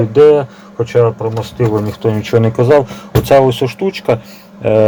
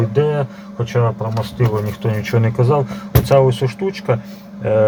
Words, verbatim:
Де, хоча про мастило ніхто нічого не казав, оця ось штучка,